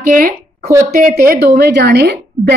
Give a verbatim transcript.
के खोते ते दोवें जाने